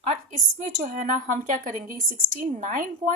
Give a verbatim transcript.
और इसमें जो है ना हम क्या करेंगे सिक्सटी नाइन पॉइंट